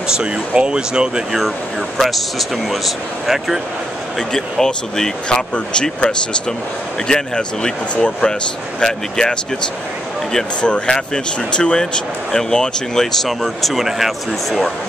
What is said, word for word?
so you always know that your, your press system was accurate. Again, also the copper G-press system, again, has the LiQuifor press patented gaskets, again for half inch through two inch, and launching late summer two and a half through four.